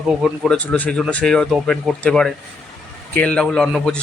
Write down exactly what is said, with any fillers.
Open করেছিল, সেই জন্য সেই হয়তো ওপেন করতে পারে। কে এল রাহুল অন্য পজিশন